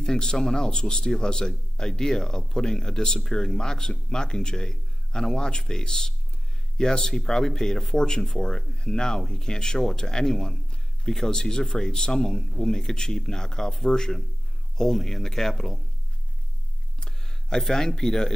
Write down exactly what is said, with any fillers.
think someone else will steal his idea of putting a disappearing mockingjay on a watch face. Yes, he probably paid a fortune for it, and now he can't show it to anyone because he's afraid someone will make a cheap knockoff version, only in the capital. I find PETA